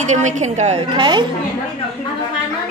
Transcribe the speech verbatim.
Then we can go, okay?